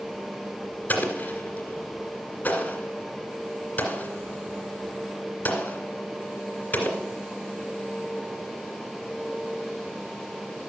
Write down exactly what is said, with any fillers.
(no speech)